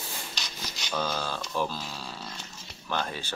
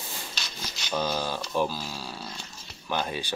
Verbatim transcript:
uh, Om Maheswara.